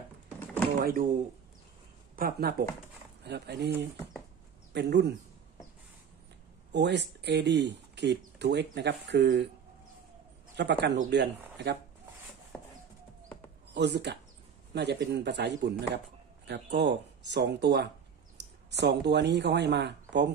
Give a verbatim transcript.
ก็ให้ดูภาพหน้าปกนะครับอันนี้เป็นรุ่น โอ เอส เอ ดี ทู เอ็กซ์ นะครับคือรับประกันหกเดือนนะครับโอซึกะน่าจะเป็นภาษาญี่ปุ่นนะครับครับก็สองตัวสองตัวนี้เขาให้มาพร้อม